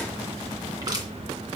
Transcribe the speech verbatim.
(no speech)